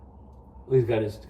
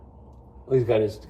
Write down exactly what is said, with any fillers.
He's got his